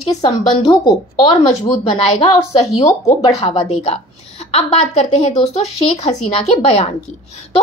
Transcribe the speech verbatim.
के संबंधों को और मजबूत बनाएगा और सहयोग को बढ़ावा देगा। अब बात करते हैं दोस्तों शेख हसीना के बयान की। तो